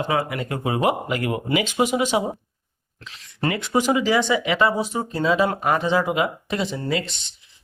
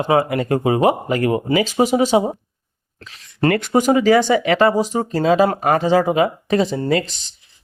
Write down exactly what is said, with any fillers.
আপোনাৰ এনেকৈ কৰিব লাগিব নেক্সট কোৱেশ্চনটো চাব নেক্সট কোৱেশ্চনটো দিয়া আছে এটা বস্তুৰ কিনাৰ দাম আঠ হাজাৰ টকা ঠিক আছে নেক্সট